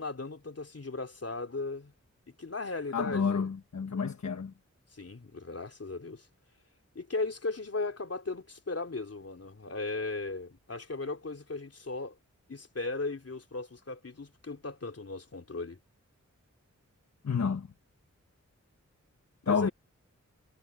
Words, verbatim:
nadando tanto assim de braçada. E que na realidade... Adoro, é o que eu mais quero. Sim, graças a Deus. E que é isso que a gente vai acabar tendo que esperar mesmo, mano. É... Acho que é a melhor coisa que a gente só espera e vê os próximos capítulos, porque não tá tanto no nosso controle. Não. Mas é